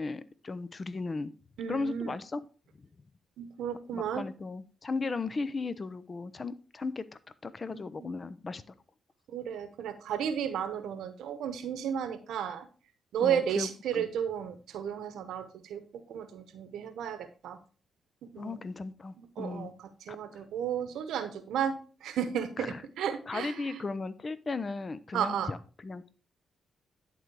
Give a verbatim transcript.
예 좀 줄이는 그러면서 또 음. 맛있어. 그렇구만. 막판에 또 참기름 휘휘 두르고 참 참깨 탁탁탁 해 가지고 먹으면 맛있더라고. 그래, 그래. 가리비만으로는 쪼금 심심하니까 너의 어 레시피를 제육볶음. 쪼금 적용해서 나도 제육볶음을 좀 준비해 봐야겠다. 어 음. 괜찮다. 음. 어어 같이 해 가 가지고 소주 안주구만. 가 가리비 그러면 찔 때는 그냥 어어. 찌어? 그냥